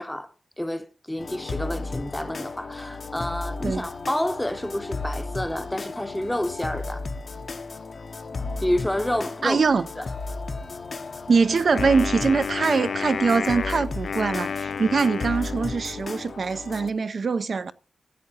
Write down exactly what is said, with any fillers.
好，因为今天第十个问题，你再问的话，呃，你对。想包子是不是白色的，但是它是肉馅儿的？比如说肉肉包哎呦，子。你这个问题真的太太刁钻、太古怪了。你看，你刚刚说是食物是白色的，那边是肉馅儿的。